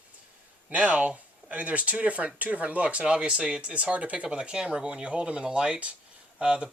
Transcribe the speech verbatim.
Now, I mean, there's two different two different looks, and obviously it's, it's hard to pick up on the camera, but when you hold them in the light, uh, the